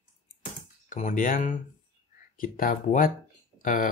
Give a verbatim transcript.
Kemudian kita buat uh,